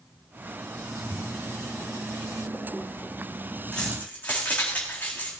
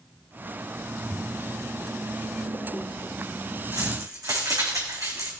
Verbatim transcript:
(no speech)